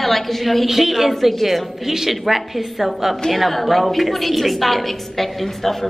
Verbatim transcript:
Like, cause you know he, he is the gift. He should wrap himself up yeah, in a bow. Like, people need to stop gift. expecting stuff from